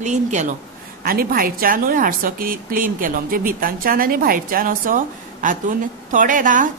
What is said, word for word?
clean केलो आनी भायरच्यानूय हारसो क्लीन केलो म्हणजे भितरच्यान आनी भायरच्यान असो हातून थोडे ना